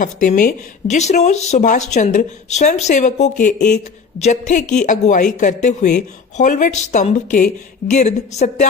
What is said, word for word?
हफ्ते में जिस रोज सुभाष चंद्र स्वयंसेवकों के एक जत्थे की अगुवाई करते हुए हॉलवेट स्तंभ के गिर्द सत्या